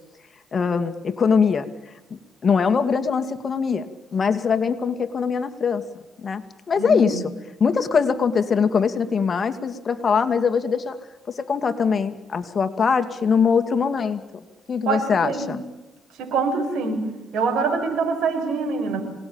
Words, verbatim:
Uh, economia. Não é o meu grande lance economia, mas você vai vendo como que é a economia na França, né? Mas é isso. Muitas coisas aconteceram no começo, ainda tem mais coisas para falar, mas eu vou te deixar você contar também a sua parte num outro momento. O que, que você acha? Te conto sim. Eu agora vou ter que dar uma saidinha, menina.